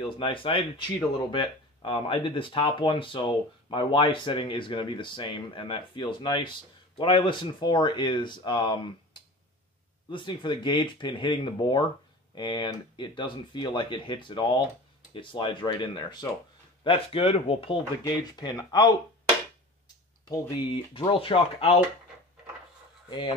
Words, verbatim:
Feels nice. And I had to cheat a little bit. Um, I did this top one, so my Y setting is going to be the same, and that feels nice. What I listen for is um, listening for the gauge pin hitting the bore, and it doesn't feel like it hits at all. It slides right in there. So that's good. We'll pull the gauge pin out, pull the drill chuck out, and